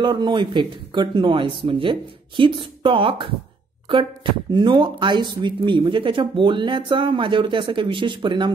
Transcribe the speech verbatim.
or no effect, cut no ice म्हणजे his talk cut no ice with me म्हणजे त्याच्या बोलण्याचा माझ्यावरती असा काही विशेष परिणाम